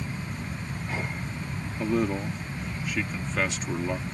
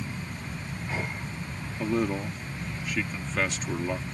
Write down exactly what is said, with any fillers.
A little. She confessed her luck.